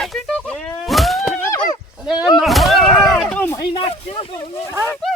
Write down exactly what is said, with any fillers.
મહિના